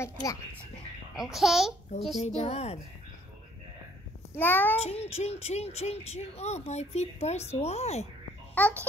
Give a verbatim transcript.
like that. Okay? Okay, Just do Dad. It. Now. Ching, ching, ching, ching, ching. Oh, my feet burst. Why? Okay.